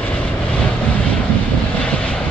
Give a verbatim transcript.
(no speech)